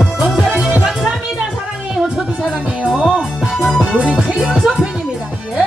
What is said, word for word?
동사랑님 감사합니다. 사랑해요. 저도 사랑해요. 우리 최경석 팬입니다. 예.